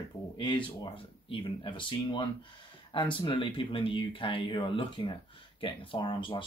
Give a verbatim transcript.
triple is or have even ever seen one. And similarly, people in the U K who are looking at getting a firearms license